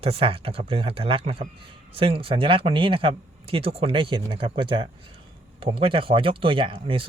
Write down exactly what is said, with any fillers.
ตศาสตร์นะครับหรือหัตถลักษณ์นะครับซึ่งสัญลักษณ์วันนี้นะครับที่ทุกคนได้เห็นนะครับก็จะผมก็จะขอยกตัวอย่างใน